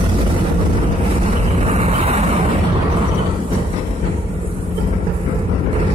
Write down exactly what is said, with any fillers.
(no speech)